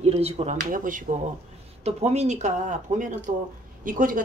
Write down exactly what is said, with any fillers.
이런 식으로 한번 해보시고 또 봄이니까 봄에는 또 이 고지가